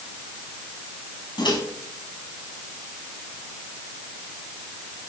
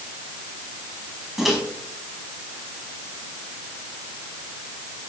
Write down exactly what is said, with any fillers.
(no speech)